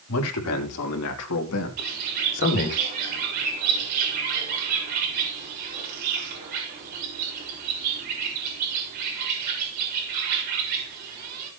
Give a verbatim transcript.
Much depends on the natural bend. Some nations